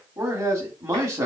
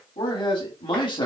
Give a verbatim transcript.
Where has my